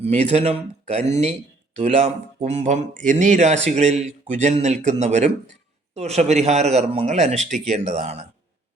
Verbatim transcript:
മിഥുനം, കന്നി, തുലാം, കുംഭം എന്നീ രാശികളിൽ കുജൻ നിൽക്കുന്നവരും ദോഷപരിഹാര കർമ്മങ്ങൾ അനുഷ്ഠിക്കേണ്ടതാണ്.